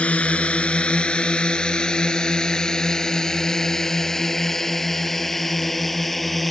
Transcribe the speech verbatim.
(no speech)